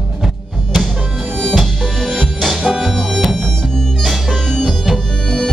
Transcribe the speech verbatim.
(no speech)